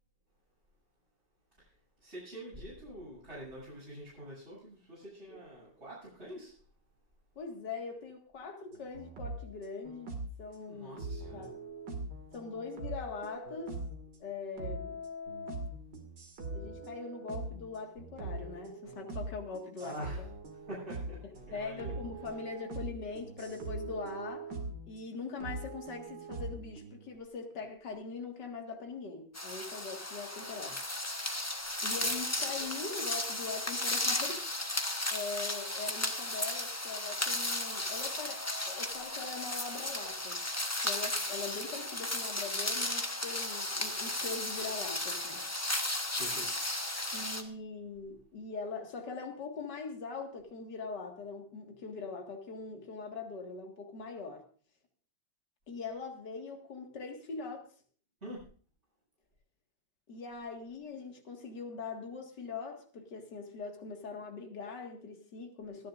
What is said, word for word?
Você tinha me dito, Karen, na última vez que a gente conversou, que você tinha quatro cães? Pois é, eu tenho quatro cães de porte grande. São, Nossa Senhora. Tá, são dois vira-latas. É, a gente caiu no golpe do lar temporário, né? Você sabe qual que é o golpe do lar temporário? Ah. Pega como família de acolhimento para depois doar. E nunca mais você consegue se desfazer do bicho, porque você pega carinho e não quer mais dar pra ninguém. Aí esse é o golpe do lar temporário. E a gente saiu no golpe do lar temporário. É, era uma cadela que ela tem... Ela é para, eu falo que ela é uma labra-lata. Ela, ela é bem parecida com uma labrador, mas tem um cheiro de vira-lata. Assim. E, e ela, só que ela é um pouco mais alta que um vira-lata, ela é um, que um vira-lata, que um, que um labrador. Ela é um pouco maior. E ela veio com três filhotes. Hum. E aí a gente conseguiu dar duas filhotes, porque assim, as filhotes começaram a brigar entre si, começou a